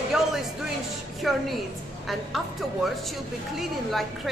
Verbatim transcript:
The girl is doing her needs, and afterwards she'll be cleaning like crazy.